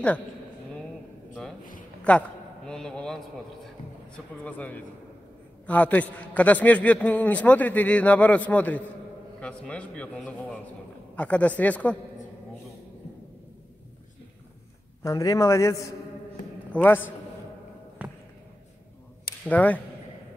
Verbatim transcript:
Ну, да. Как? Ну, на валан смотрит. Все по глазам видно. А, то есть, когда смеш бьет, не смотрит или наоборот смотрит? Когда смеш бьет, он на валан смотрит. А когда срезку? В угол. Андрей, молодец. У вас? Давай.